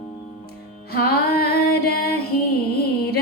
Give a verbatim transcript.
हार ही